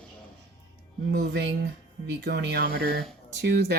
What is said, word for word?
moving the goniometer to that